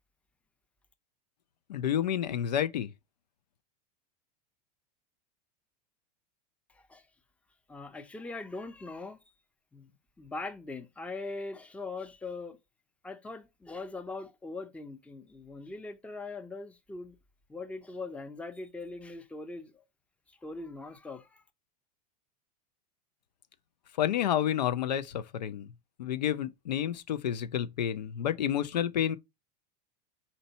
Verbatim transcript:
Do you mean anxiety? Uh, actually, I don't know. Back then, I thought uh, I thought was about overthinking. Only later I understood what it was. Anxiety telling me stories, stories non-stop. Funny how we normalize suffering. We give names to physical pain, but emotional pain